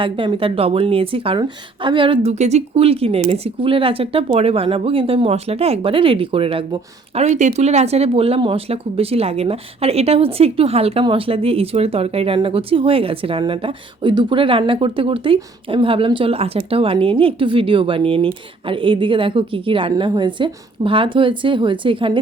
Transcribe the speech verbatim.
লাগবে আমি তার ডবল নিয়েছি, কারণ আমি আরও দু কেজি কুল কিনে এনেছি। কুলের আচারটা পরে বানাবো, কিন্তু আমি মশলাটা একবারে রেডি করে রাখবো। আর ওই তেঁতুলের আচারে বললাম মশলা খুব বেশি লাগে না, আর এটা হচ্ছে একটু হালকা মশলা দিয়ে ইঁচড়ের তরকারি রান্না করছি। হয়ে গেছে রান্নাটা, ওই দুপুরে রান্না করতে করতেই আমি ভাবলাম চলো আচারটাও বানিয়ে নিই, একটু ভিডিও বানিয়ে নিই। আর এইদিকে দেখো কী কী রান্না হয়েছে। ভাত হয়েছে হয়েছে এখানে